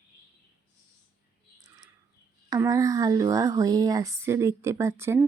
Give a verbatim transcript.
আমার হালুয়া হয়ে আসছে দেখতে পাচ্ছেন।